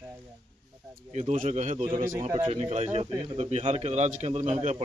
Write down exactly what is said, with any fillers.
ये दो जगह है, दो जगह से वहाँ पर ट्रेनिंग कराई जाती है। तो बिहार के राज्य के अंदर में हो गया